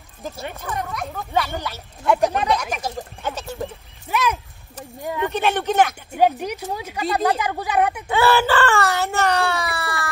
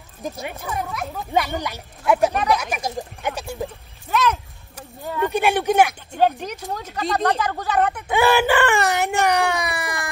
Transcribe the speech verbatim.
Dik la lu la ata ko ata ko ata ko रे लुकिना लुकिना रे दी थमु का बाजार गुजार होते ना ना